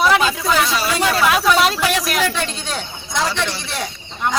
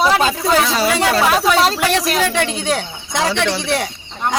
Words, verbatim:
பாத்து பாத்து பாத்து பையன் சிகரெட் அடிக்குது, சரக்கு அடிக்குது.